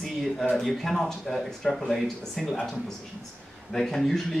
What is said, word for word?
See, uh, you cannot uh, extrapolate single atom positions. They can usually